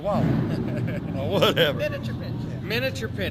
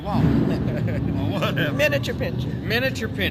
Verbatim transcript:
Wow. Oh, whatever. Miniature pincher. Miniature pincher.